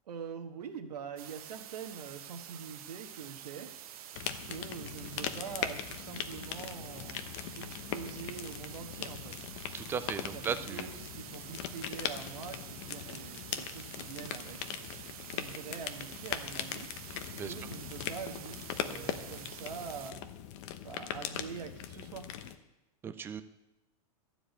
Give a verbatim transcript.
Heu, oui, bah, il y a certaines, heu, sensibilités que j'ai, que je ne veux pas tout simplement exposer au monde entier, en fait. Tout à fait, Il y donc a là des tu choses qui sont plus privées à moi, qui viennent des des choses qui viennent avec une vraie amitié à mon avis, bien que sûr. je ne veux pas juste, heu, comme ça, bah, avouer à qui que ce soit. Donc tu